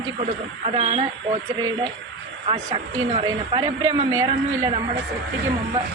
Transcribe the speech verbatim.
കൊടുക്കും. അതാണ് ഓച്ചിറയുടെ ആ ശക്തി എന്ന് പറയുന്നത്. പരബ്രഹ്മം വേറൊന്നുമില്ല. നമ്മുടെ സൃഷ്ടിക്ക് മുമ്പ്